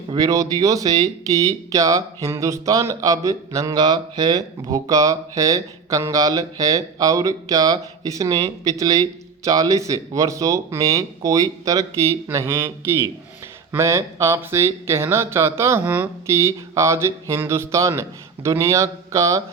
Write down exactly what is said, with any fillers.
विरोधियों से कि क्या हिंदुस्तान अब नंगा है, भूखा है, कंगाल है और क्या इसने पिछले चालीस वर्षों में कोई तरक्की नहीं की। मैं आपसे कहना चाहता हूँ कि आज हिंदुस्तान दुनिया का